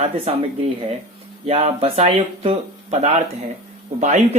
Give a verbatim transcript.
खाद्य सामग्री है या वसायुक्त पदार्थ है वो वायु के